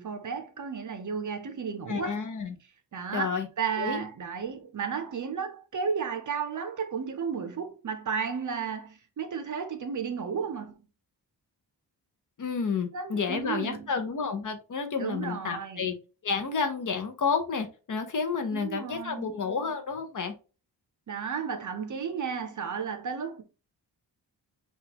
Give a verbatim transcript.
before bed, có nghĩa là yoga trước khi đi ngủ á. À, Đó, rồi, và lý. đấy, mà nó chỉ nó kéo dài cao lắm chắc cũng chỉ có mười phút, mà toàn là mấy tư thế cho chuẩn bị đi ngủ hông à. Ừm, Nó dễ vào giấc ừm. hơn, đúng hông? Thật nói chung là Đúng mình tập rồi. thì giãn gân, giãn cốt nè, rồi nó khiến mình, à, Đúng cảm giác là rồi. buồn ngủ hơn, đúng hông bạn? Đó, và thậm chí nha, sợ là tới lúc